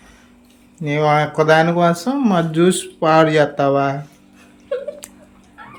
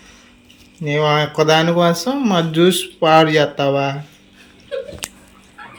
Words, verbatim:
నీవు ఒక్కదాని కోసం మా జ్యూస్ పాడు చేస్తావా?